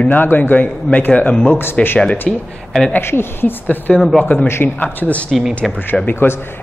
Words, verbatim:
We're now going to make a, a milk speciality, and it actually heats the thermal block of the machine up to the steaming temperature, because